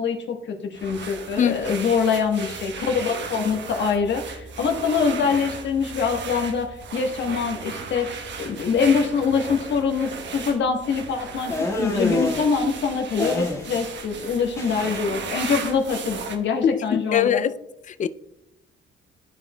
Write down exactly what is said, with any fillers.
Olayı çok kötü çünkü e, zorlayan bir şey. Kalabalık olması ayrı. Ama sana özelleştirilmiş bir alanda yaşaman, işte en başına ulaşım sorununu sıfırdan silip atman çıkınca günün tamamı sana kalıyor. Stressiz, ulaşım derdi yok. En çok buna takıldım gerçekten şu anda. Evet.